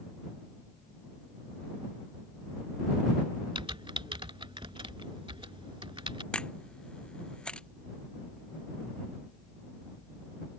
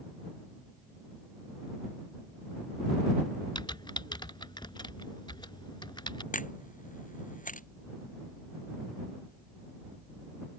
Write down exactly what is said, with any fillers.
(no speech)